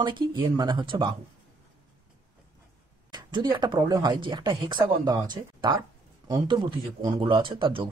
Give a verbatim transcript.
মানে কি এন মানে হচ্ছে বাহু। যদি একটা প্রবলেম হয় যে একটা হেক্সাগন দেওয়া আছে তার অন্তর্বর্তী যে কোণগুলো আছে তার যোগ